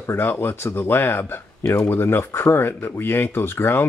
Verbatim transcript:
separate outlets of the lab, you know, with enough current that we yank those ground